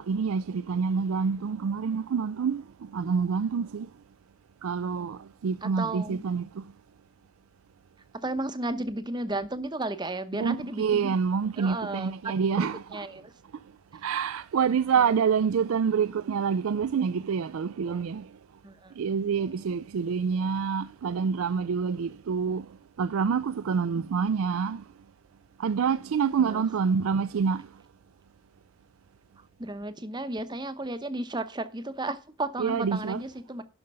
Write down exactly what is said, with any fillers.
Ini ya ceritanya ngegantung. Kemarin aku nonton agak ngegantung sih. Kalau si pengabdi Atau setan itu. atau emang sengaja dibikin ngegantung gitu kali kayak biar nanti dibikin Mungkin, mungkin itu eh, tekniknya dia. berikutnya gitu. Wah, bisa ada lanjutan berikutnya lagi kan biasanya gitu ya kalau film ya. Iya sih episode-episodenya, kadang drama juga gitu. Kalau drama aku suka nonton semuanya. Ada Cina aku nggak nonton drama Cina. Drama Cina biasanya aku lihatnya di short-short gitu kak, Iya di potongan-potongan short. aja sih itu